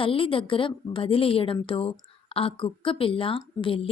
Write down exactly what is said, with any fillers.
తల్లి దగ్గర వదిలేయడంతో ఆ కుక్క పిల్ల వెళ్ళి